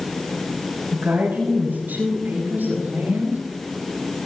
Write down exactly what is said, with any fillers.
gardening with two acres of land?